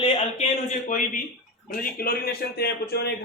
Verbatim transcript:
alkane हुजे कोई भी उनजी क्लोरीनेशन थे पुछो ने